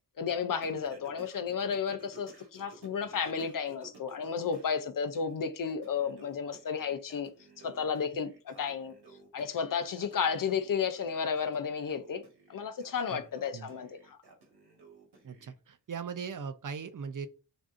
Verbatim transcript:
कधी आम्ही बाहेर जातो आणि मग शनिवार, रविवार कसं असतं, की हा पूर्ण फॅमिली टाईम असतो आणि मग झोपायचं. तर झोप देखील अ, म्हणजे मस्त घ्यायची, स्वतःला देखील टाईम आणि स्वतःची जी काळजी देखील या शनिवार, रविवारमध्ये मी घेते. मला असं छान वाटतं त्याच्यामध्ये. हां. अच्छा. यामध्ये अ, काही म्हणजे